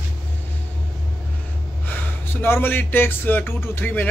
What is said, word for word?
So normally it takes uh, two to three minutes.